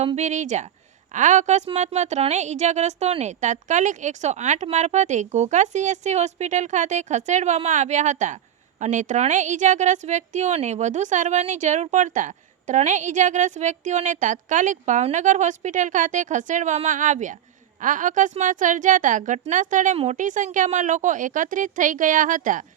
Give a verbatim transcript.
ગંભીર ઈજા। આ અકસ્માતમાં ત્રણેય ઈજાગ્રસ્તોને તાત્કાલિક એકસો આઠ મારફતે ઘોઘા સીએચસી હોસ્પિટલ ખાતે ખસેડવામાં આવ્યા હતા અને ત્રણેય ઈજાગ્રસ્ત વ્યક્તિઓને વધુ સારવારની જરૂર પડતા ત્રણેય ઈજાગ્રસ્ત વ્યક્તિઓને તાત્કાલિક ભાવનગર હોસ્પિટલ ખાતે ખસેડવામાં આવ્યા। આ અકસ્માત સર્જાતા ઘટના સ્થળે મોટી સંખ્યામાં લોકો એકત્રિત થઈ ગયા હતા।